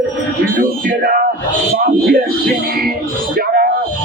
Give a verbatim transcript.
লোকেরা যারা